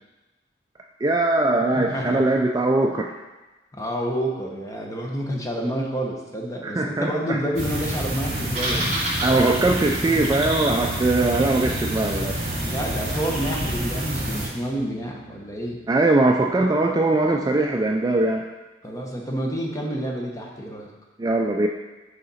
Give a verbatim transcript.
يا ماشي، انا اللعيب بتاع ووكر. اه ووكر، يا ده برضه ما كانش على دماغي خالص تصدق، بس انت برضه مبابي ده ما جاش على دماغك ازاي؟ انا ما فكرتش فيه فاهم، بس انا ما جاتش في دماغي لا. لا ده أصل هو جناح بالله، مش مش مهاجم جناح ولا ايه؟ ايوه، ما انا فكرت، انا قلت هو مهاجم صريح بامباوي يعني. خلاص، طب ما تيجي نكمل اللعبه دي تحت، ايه رايك؟ يلا بينا.